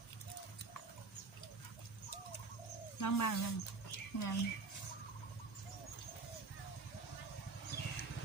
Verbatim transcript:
บางๆนะงาน